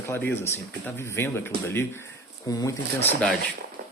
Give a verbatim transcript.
clareza, assim, porque tá vivendo aquilo dali com muita intensidade.